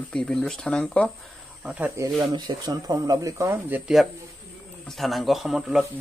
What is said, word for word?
P বিন্দুৰ স্থানাংক অৰ্থাৎ এইটো আমি সেকশন ফৰ্মুলা বুলি কওঁ যেতিয়া স্থানাংক সমতলত